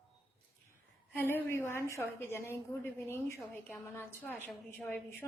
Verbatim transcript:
Hello everyone, সবাইকে জানাই good evening. সবাই কেমন আছো? আশা করি সবাই ভীষণ